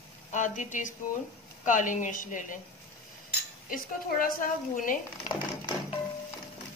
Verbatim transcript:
आधी टीस्पून काली मिर्च ले लें। इसको थोड़ा सा भूनें।